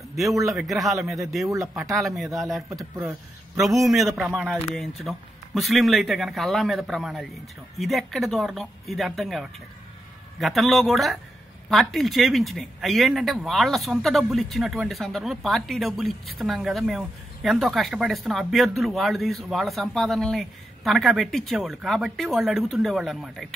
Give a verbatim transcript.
దేవుళ్ళ విగ్రహాల మీద, దేవుళ్ళ పటాల మీద, లేకపోతే ప్ర ప్రభువు మీద ప్రమాణాలు చేయించడం, ముస్లింలు అయితే కనుక అల్లా మీద ప్రమాణాలు చేయించడం, ఇది ఎక్కడ దూరడం, ఇది అర్థం కావట్లేదు. గతంలో కూడా పార్టీలు చేయించినాయి. అవి ఏంటంటే వాళ్ళ సొంత డబ్బులు ఇచ్చినటువంటి సందర్భంలో పార్టీ డబ్బులు ఇస్తున్నాం కదా, మేము ఎంతో కష్టపడిస్తున్నాం, అభ్యర్థులు వాళ్ళు తీసు వాళ్ళ సంపాదనల్ని తనఖా పెట్టి ఇచ్చేవాళ్ళు కాబట్టి వాళ్ళు అడుగుతుండేవాళ్ళు అనమాట.